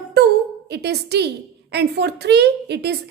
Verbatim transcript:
two it is T, and for three it is